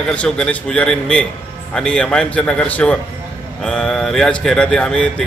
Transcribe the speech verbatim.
नगरसेवक गणेश पुजारी मी आणि एम आय एमचे नगरसेवक रियाज खैराते आम्ही